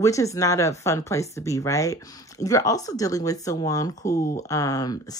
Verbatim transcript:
which is not a fun place to be, right? You're also dealing with someone who um,